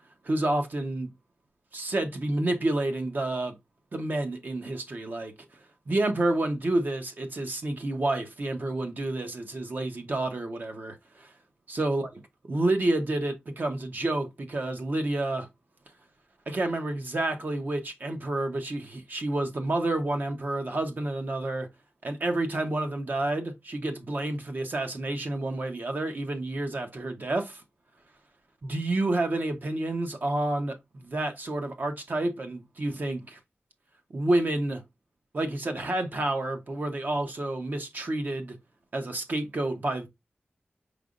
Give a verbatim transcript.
who's often said to be manipulating the the men in history. Like, the Emperor wouldn't do this, it's his sneaky wife. The Emperor wouldn't do this, it's his lazy daughter, or whatever. So, like, Lydia did it becomes a joke because Lydia, I can't remember exactly which emperor, but she she was the mother of one emperor, the husband of another, and every time one of them died, she gets blamed for the assassination in one way or the other, even years after her death. Do you have any opinions on that sort of archetype? And do you think women, like you said, had power, but were they also mistreated as a scapegoat by